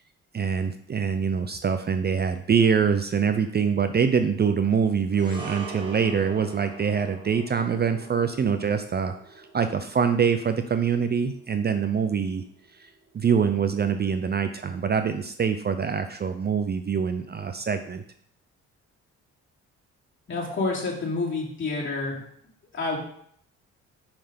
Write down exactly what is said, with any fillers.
and and you know stuff, and they had beers and everything, but they didn't do the movie viewing until later. It was like they had a daytime event first, you know just uh like a fun day for the community, and then the movie viewing was going to be in the nighttime, but I didn't stay for the actual movie viewing uh segment. Now, of course, at the movie theater, I